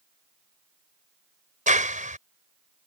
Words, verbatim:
(no speech)